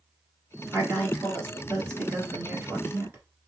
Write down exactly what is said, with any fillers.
Our guide told us to close the GoPro near four camp.